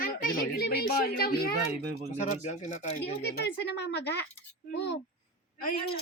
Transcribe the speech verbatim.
Anti-inflammation daw yan. Masarap yan, kinakain. Hindi okay pa rin sa namamaga. Oh. Ay,